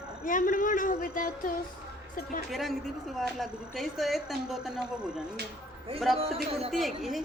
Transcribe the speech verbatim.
ਇਹ ਬਣਵਾਉਣਾ ਹੋਵੇ ਤਾਂ ਉੱਥੋਂ ਫਿੱਕੇ ਰੰਗ ਦੀ ਵੀ ਸਲਵਾਰ ਲੱਗ ਜੂ। ਕਈ ਤਾਂ ਇਹ ਤਿੰਨ ਦੋ ਤਿੰਨ ਉਹ ਹੋ ਜਾਣਗੀਆਂ। ਬਰਫ ਦੀ ਕੁੜਤੀ ਹੈਗੀ ਇਹ।